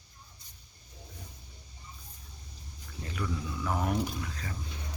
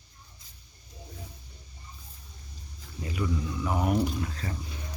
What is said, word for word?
ในรุ่นน้องนะครับ